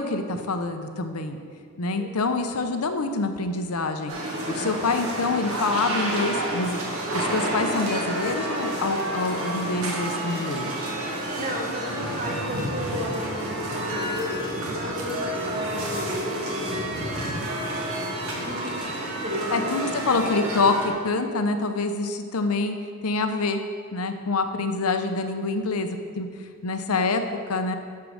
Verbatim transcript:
o que ele está falando também, né? Então isso ajuda muito na aprendizagem. O seu pai, então, ele falava inglês, os seus pais são brasileiros ou o inglês é estrangeiro? É, como você falou que ele toca e canta, né? Talvez isso também tenha a ver, né, com a aprendizagem da língua inglesa, porque nessa época, né,